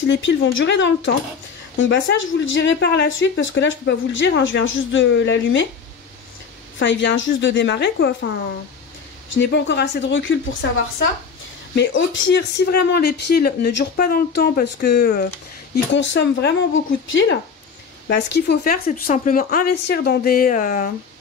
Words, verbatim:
si les piles vont durer dans le temps. Donc bah ça je vous le dirai par la suite parce que là je peux pas vous le dire, hein, je viens juste de l'allumer. Enfin il vient juste de démarrer quoi, enfin je n'ai pas encore assez de recul pour savoir ça. Mais au pire, si vraiment les piles ne durent pas dans le temps parce que euh, ils consomment vraiment beaucoup de piles, bah ce qu'il faut faire c'est tout simplement investir dans des, euh,